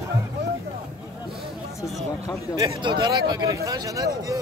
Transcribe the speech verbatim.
Esto, caraca, que le están llenando.